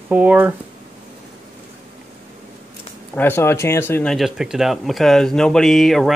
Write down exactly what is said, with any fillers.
four. I saw a chance and I just picked it up because nobody around